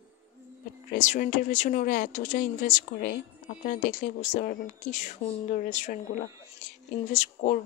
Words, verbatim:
But রেস্টুরেন্টের পেছনে ওরা এতটা ইনভেস্ট করে, আপনারা দেখলে বুঝতে পারবেন কি সুন্দর রেস্টুরেন্টগুলো। ইনভেস্ট করব